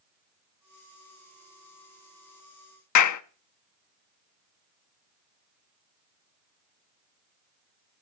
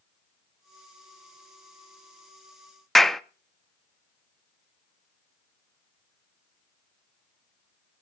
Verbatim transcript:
(no speech)